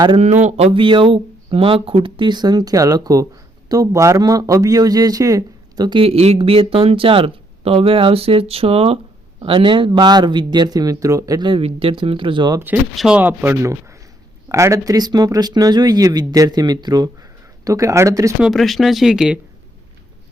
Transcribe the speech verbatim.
બારનો અવયવમાં ખૂટતી સંખ્યા લખો. તો બારમાં અવયવ જે છે તો કે એક બે ત્રણ ચાર, તો હવે આવશે છ અને બાર વિદ્યાર્થી મિત્રો. એટલે વિદ્યાર્થી મિત્રો જવાબ છે છ આપણનો. આડત્રીસમો પ્રશ્ન જોઈએ વિદ્યાર્થી મિત્રો. તો કે આડત્રીસમો પ્રશ્ન છે કે